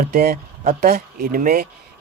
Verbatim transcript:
करते हैं। अतः इनमें